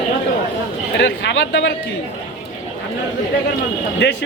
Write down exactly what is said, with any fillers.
এটা খাবার দাবার কি? দেশি